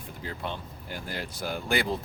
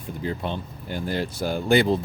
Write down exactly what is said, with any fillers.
for the beer pong, and it's uh, labeled